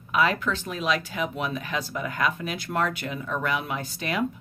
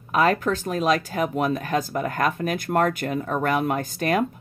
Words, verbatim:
I personally like to have one that has about a half an inch margin around my stamp